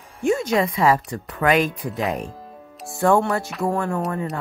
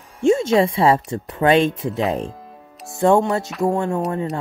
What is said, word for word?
You just have to pray today. So much going on in our